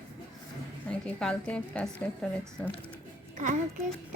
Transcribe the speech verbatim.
নাকি কালকে একটা আজকে একটা দেখছো? কালকে